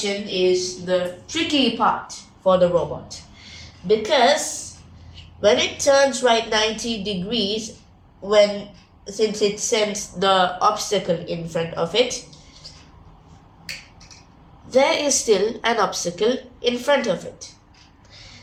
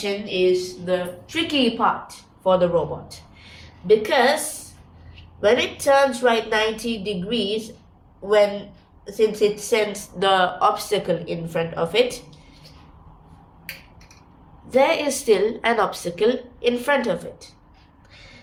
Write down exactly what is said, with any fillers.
is the tricky part for the robot, because when it turns right ninety degrees, when since it sends the obstacle in front of it, there is still an obstacle in front of it.